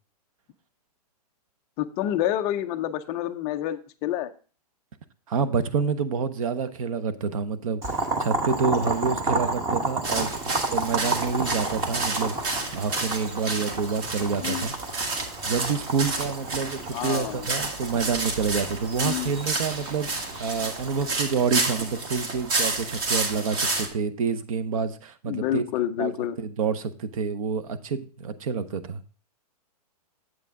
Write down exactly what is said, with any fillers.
तो तुम गए हो कभी, मतलब बचपन में तुम मैच वैच खेला है? हाँ, बचपन में तो बहुत ज़्यादा खेला करता था। मतलब छत पे तो हर रोज़ खेला करता था, और मैदान में भी जाता था। मतलब हफ्ते में एक बार या दो बार चले जाता था। जब भी स्कूल का मतलब छुट्टी रहता हाँ। था तो मैदान में चले जाते थे। वहाँ खेलने का मतलब अ, अनुभव कुछ और ही था। मतलब फुल तेज जाके छक्के आप लगा सकते थे, तेज गेंदबाज, मतलब तेज बिल्कुल गेंद डाल बिल्कुल। सकते थे, दौड़ सकते थे। वो अच्छे अच्छे लगता था।